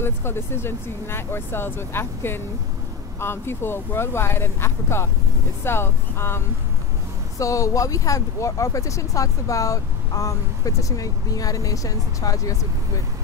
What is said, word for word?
Political decision to unite ourselves with African um, people worldwide and Africa itself. Um, so what we have, our petition talks about um, petitioning the United Nations to charge U S with, with